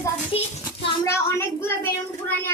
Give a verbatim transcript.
আমরা অনেকগুলো বেলুন পুরানি